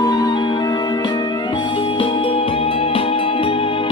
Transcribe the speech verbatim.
(no speech)